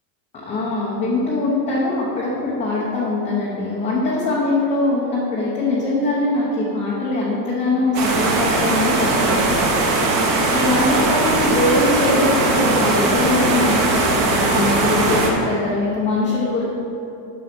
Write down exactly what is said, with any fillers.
ఆ! వింటూ ఉంటాను. అప్పుడప్పుడు పాడుతా ఉంటానండి. ఒంటరి సమయంలో ఉన్నప్పుడైతే నిజంగానే నాకు ఈ పాటలు ఎంతగానో సహాయపడతాయని చెప్పాలి. ఇవన్నీ కూడా దేవుడి దగ్గర ఆహ్, దేవుడి దగ్గర లేక మనుషుల గురించి